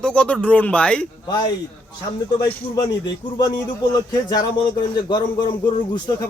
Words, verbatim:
তো কত ড্রোন ভাই ভাই সামনে তো ভাই কুরবানি ঈদ, এই কুরবানি ঈদ উপলক্ষে যারা মনে করেন যে গরম গরম গরুর গোশত খাবেন